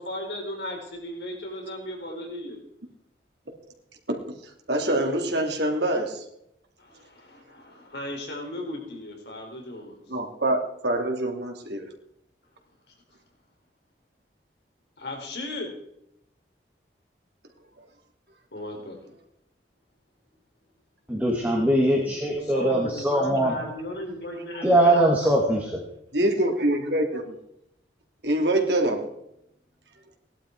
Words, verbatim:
فایل اون عکس بین ویت رو بزن بیا بالا دیگه. بچه امروز چند شنبه است؟ پنج شنبه بود دیگه، فردا جمعه است. فردا جمعه است. ایره افشین اومد بالا. دوشنبه یه چک دارم سامان دهنم صاف میشه. دیر گفتی اینوایت دادم.